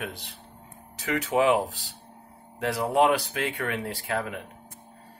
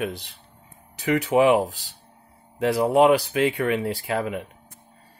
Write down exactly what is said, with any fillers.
Two twelves. There's a lot of speaker in this cabinet.